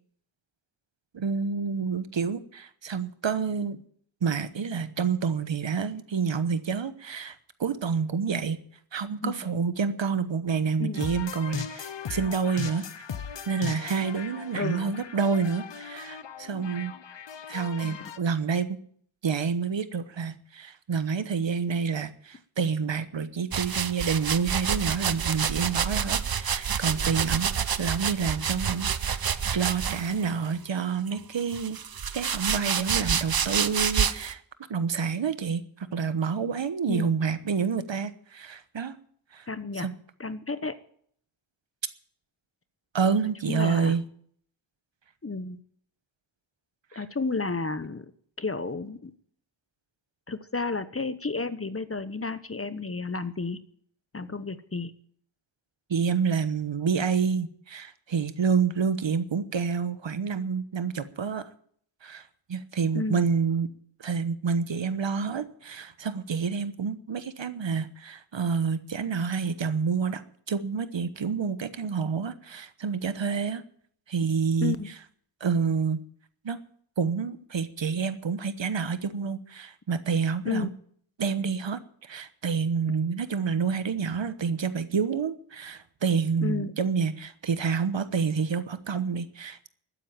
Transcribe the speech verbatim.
Ừm, kiểu, xong có mà ý là trong tuần thì đã đi nhậu thì chớ, cuối tuần cũng vậy, hông có Ừm. phụ chăm con được một ngày nào mà Ừm. chị em còn là sinh đôi nữa, nên là hai đứa nó nặng Ừ. hơn gấp đôi nữa. Xong sau này gần đây dạ em mới biết được là ngần ấy thời gian nay là tiền bạc rồi chi tiêu trong gia đình nuôi hai đứa nhỏ là một mình chị em bỏ ra hết, còn tiền ổng là ổng đi làm xong ổng lo trả nợ cho mấy cái cái ổng vay để ổng làm đầu tư bất động sản á chị, hoặc là mở quán gì Ừm. hùng hạp bên những người ta. Đó, Căng nhỉ, xong căng phết đấy. Nói Ơn, chị chung là ơi. ừm. Nói chung là, kiểu thực ra là thế chị em thì bây giờ như nào? Chị em thì, à, làm gì? Làm công việc gì? Chị em làm B-A thì lương lương chị em cũng cao khoảng năm năm chục á. Nh thì một Ừm. mình thì một mình chị em lo hết, xong chị em cũng mấy cái cái mà, ờ, trả nợ hai vợ chồng mua đất chung á chị, kiểu, mua cái căn hộ á, xong rồi cho thuê á, thì, Ừm. ừ, nó cũng thì chị em cũng phải trả nợ chung luôn, mà tiền ổng là ổng Ừm. đem đi hết. Tiền nói chung là nuôi hai đứa nhỏ rồi tiền cho bà vú, tiền Ừm. trong nhà thì thà hổng bỏ tiền thì vô bỏ công đi.